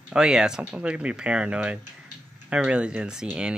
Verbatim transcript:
Oh yeah, sometimes I can be paranoid. I really didn't see any.